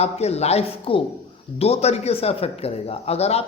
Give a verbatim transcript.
आपके लाइफ को दो तरीके से अफेक्ट करेगा। अगर आप